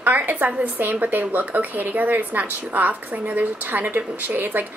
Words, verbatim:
aren't exactly the same, but they look okay together. It's not too off because I know there's a ton of different shades. Like,